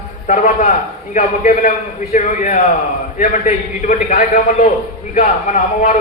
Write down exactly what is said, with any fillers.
తర్వాత ఇంకా ముఖ్యమైన విషయం ఏమంటే ఇటువంటి కార్యక్రమంలో ఇంకా మన అమ్మవారు